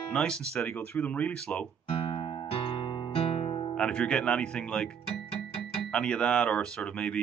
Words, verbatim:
nice and steady, go through them really slow. And if you're getting anything like any of that, or sort of maybe